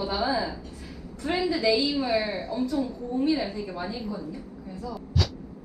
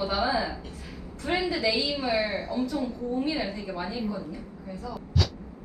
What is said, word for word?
보다는 브랜드 네임을 엄청 고민을 되게 많이 했거든요. 그래서